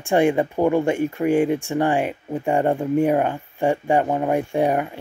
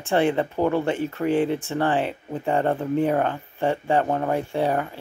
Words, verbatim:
I tell you, the portal that you created tonight with that other mirror, that, that one right there,